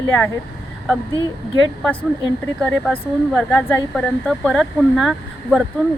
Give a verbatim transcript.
आहेत. अगदी गेटपासून एंट्री करेपासून वर्गात जाईपर्यंत परत पुन्हा वरतून